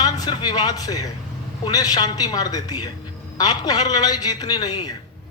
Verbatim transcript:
सिर्फ विवाद से है, उन्हें शांति मार देती है। आपको हर लड़ाई जीतनी नहीं है।